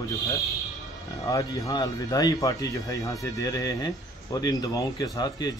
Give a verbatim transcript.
जो है आज यहाँ अलविदाई पार्टी जो है यहाँ से दे रहे हैं और इन दवाओं के साथ कि